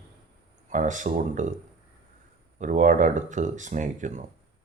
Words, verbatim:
മനസ്സുകൊണ്ട് ഒരുപാട് അടുത്ത് സ്നേഹിക്കുന്നു.